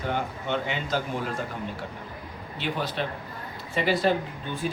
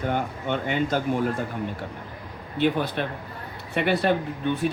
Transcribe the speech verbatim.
और एंड तक मोलर तक हमने करना है। ये फर्स्ट स्टेप है। सेकंड स्टेप दूसरी